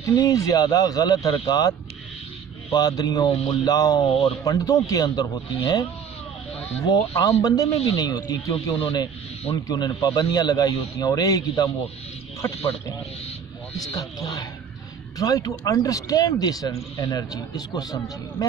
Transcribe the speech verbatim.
इतनी ज़्यादा गलत हरकत पादरियों, मुल्लाओं और पंडितों के अंदर होती हैं, वो आम बंदे में भी नहीं होती, क्योंकि उन्होंने उनकी उन्होंने पाबंदियाँ लगाई होती हैं और एक ही दम वो फट पड़ते हैं। इसका क्या है? Try to understand this energy, इसको समझिए।